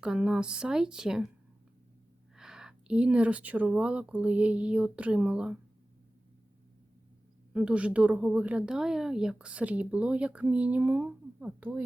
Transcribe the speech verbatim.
на сайті і не розчарувала, коли я її отримала. Дуже дорого виглядає, як срібло, як мінімум, а то